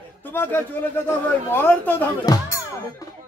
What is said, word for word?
তোমাকে চলে যেতে হবে মহার্ত ধামে।